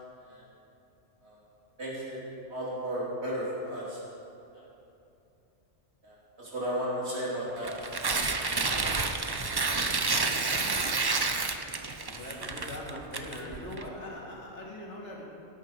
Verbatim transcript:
makes it all the more better for us. Yeah, that's what I wanted to say about that.